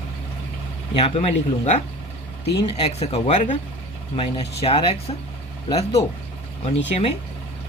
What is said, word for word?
यहाँ पे मैं लिख लूँगा तीन एक्स का वर्ग माइनस चार एक्स प्लस दो, और नीचे में